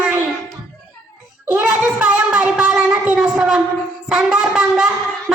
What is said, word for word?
ఈ రోజు స్వయం పరిపాలన దినోత్సవం సందర్భంగా